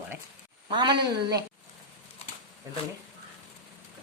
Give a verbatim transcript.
മാമനിൽ നിന്നേ എന്തെങ്കിലും